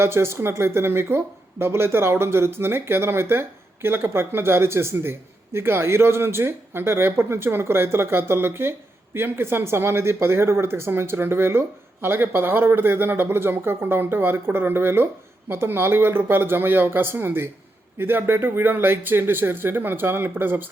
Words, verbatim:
ఇలా చేసుకున్నట్లయితేనే మీకు డబ్బులు అయితే రావడం జరుగుతుందని కేంద్రం అయితే కీలక ప్రకటన జారీ చేసింది. ఇక ఈ రోజు నుంచి అంటే రేపటి నుంచి మనకు రైతుల ఖాతాల్లోకి పీఎం కిసాన్ సమాన్ నిధి పదిహేడు విడతకి సంబంధించి రెండు వేలు అలాగే పదహారు విడత ఏదైనా డబ్బులు జమ కాకుండా ఉంటే వారికి కూడా రెండు వేలు మొత్తం నాలుగు వేల రూపాయలు జమ అయ్యే అవకాశం ఉంది. ఇదే అప్డేట్. వీడియోని లైక్ చేయండి, షేర్ చేయండి, మన ఛానల్ ఇప్పుడే సబ్స్క్రైబ్